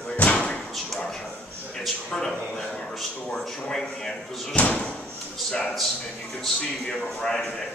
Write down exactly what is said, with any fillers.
Reconstruction, it's critical that we restore joint and position sets, and you can see we have a variety of